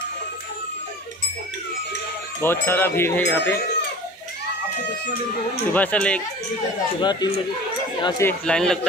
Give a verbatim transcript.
बहुत सारा भीड़ है यहाँ पे। सुबह से ले सुबह तीन बजे यहाँ से लाइन लगता है।